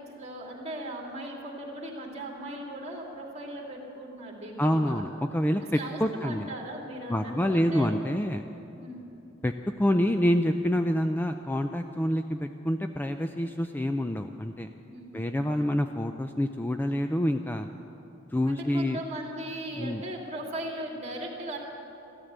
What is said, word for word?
అంటే అమ్మాయిల ఫోటోలు కూడా ఈ మధ్య అమ్మాయిలు కూడా ప్రొఫైల్‌లో పెట్టుకుంటున్నారు డీపీలో. అవునవును. ఒకవేళ అది చేయొచ్చు పెట్టుకోవచ్చండి. అంటారా మీరన్నట్టు? అంటే పర్వాలేదు. అంటే హ్మ్. పెట్టుకొని నేను జెప్పిన విధంగా కాంటాక్ట్స్ ఓన్లీకి పెట్టుకుంటే ప్రైవసీ ఇష్యూస్ ఏముండవు. అంటే హ్మ్. వేరే వాళ్ళు మన ఫోటోస్‌ని చూడలేరు. ఇంకా అంటే చూసి కొంతమంది హ్మ్. అంటే ప్రొఫైల్ డైరెక్ట్‌గా